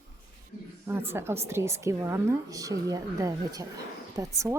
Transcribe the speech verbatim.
А це австрійські ванни, що є дев'ять тисяч п'ятсот.